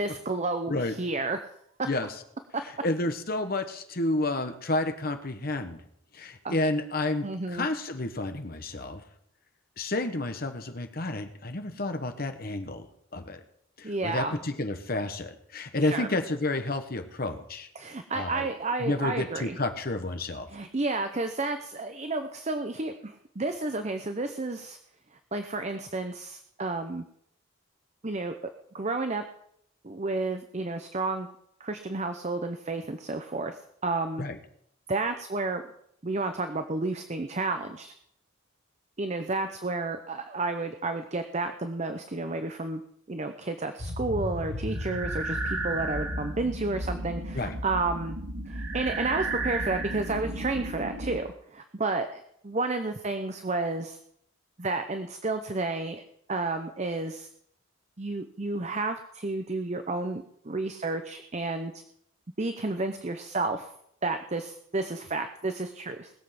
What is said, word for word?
this globe right. here. Yes. And there's so much to uh, try to comprehend. And I'm mm-hmm. constantly finding myself saying to myself, as like, God, I, I never thought about that angle of it. Yeah. Or that particular facet. And sure. I think that's a very healthy approach. I, uh, I, I never I get agree. too cocksure of oneself. Yeah, because that's, you know, so here, this is, okay, so this is, like, for instance, um, you know, growing up with, you know, strong Christian household and faith and so forth. Um, right. That's where we want to talk about beliefs being challenged. You know, that's where uh, I would I would get that the most, you know, maybe from, you know, kids at school or teachers or just people that I would bump into or something. Right. Um, and, and I was prepared for that because I was trained for that too. But one of the things was that, and still today, um, is you you have to do your own research and be convinced yourself that this this is fact, this is truth.